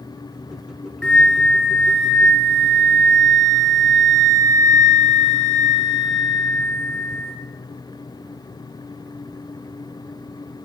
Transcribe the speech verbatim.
(no speech)